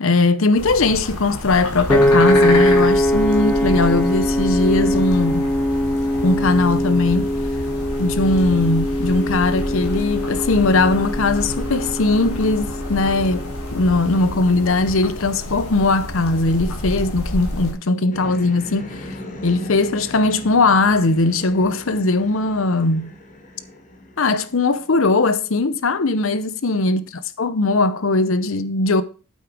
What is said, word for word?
É, tem muita gente que constrói a própria casa, né? Eu acho isso muito legal. Eu vi esses dias um, um canal também de um, de um cara que ele, assim, morava numa casa super simples, né? No- numa comunidade, e ele transformou a casa. Ele fez, no quin- um- tinha um quintalzinho assim, ele fez praticamente um oásis. Ele chegou a fazer uma, ah, tipo um ofurô, assim, sabe? Mas assim, ele transformou a coisa de, de